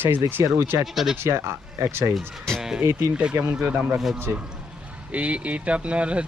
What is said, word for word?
Size দেখছি আর ওই চারটা দেখছি এক সাইজ, এই তিনটা কেমন করে দাম রাখা হচ্ছে? এই এইটা আপনার